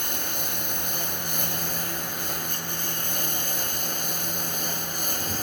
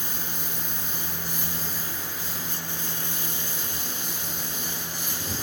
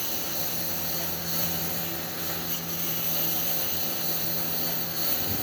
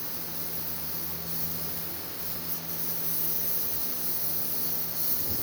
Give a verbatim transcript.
(no speech)